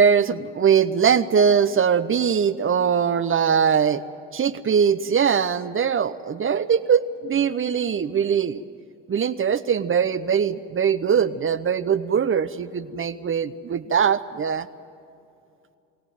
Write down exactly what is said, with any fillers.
with lentils or beet or like chickpeas. Yeah, and they're they're they could be really really really interesting. Very very very good. Uh, very good burgers you could make with with that. Yeah.